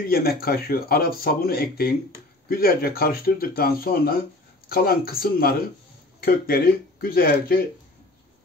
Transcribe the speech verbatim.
Bir yemek kaşığı Arap sabunu ekleyin. Güzelce karıştırdıktan sonra kalan kısımları, kökleri güzelce